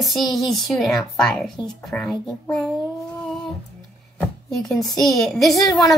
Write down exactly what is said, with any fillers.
See, he's shooting out fire. He's crying away. You can see it. This is one of